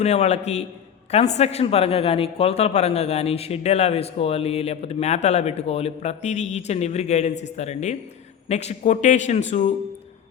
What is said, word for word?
చేసుకునే వాళ్ళకి కన్స్ట్రక్షన్ పరంగా కానీ కొలతల పరంగా కానీ షెడ్ ఎలా వేసుకోవాలి లేకపోతే మేత ఎలా పెట్టుకోవాలి ప్రతిదీ ఈచ్ అండ్ ఎవ్రీ గైడెన్స్ ఇస్తారండి. Next quotations,